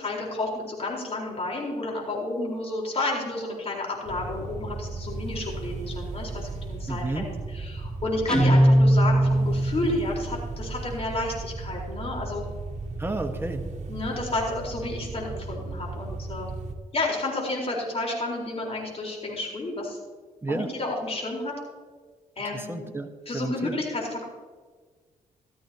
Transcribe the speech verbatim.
eingekauft mit so ganz langen Beinen, wo dann aber oben nur so das war eigentlich nur so 'ne kleine Ablage. Oben hattest du so Mini-Schoklädchen drin, ne? Ich weiß nicht, ob du den Style Mhm. kennst. Und ich kann dir einfach nur sagen, vom Gefühl her, das hat das hatte mehr Leichtigkeit, ne? Also Ah, okay. ne, das war jetzt so, wie ich's dann empfunden habe. Und, ähm, ja, ich fand's auf jeden Fall total spannend, wie man eigentlich durch Feng Shui, was auch nicht Ja. jeder aufm Schirm hat, ähm, Interessant, ja, für so 'n garantiert. Gemütlichkeitsfak